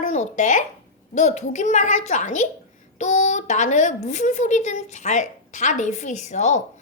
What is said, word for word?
말은 어때? 너 독일말 할 줄 아니? 또 나는 무슨 소리든 잘 다 낼 수 있어.